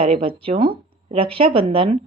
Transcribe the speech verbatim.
प्यारे बच्चों, रक्षाबंधन